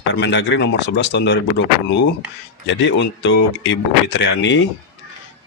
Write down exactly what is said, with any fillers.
Permendagri nomor sebelas tahun dua ribu dua puluh. Jadi untuk Ibu Fitriani